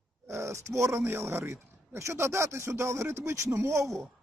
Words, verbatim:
створений алгоритм. Якщо додати сюди алгоритмічну мову,